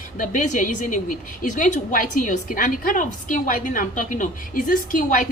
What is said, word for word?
the base you're using it with is going to whiten your skin. And the kind of skin whitening I'm talking of is this skin whitening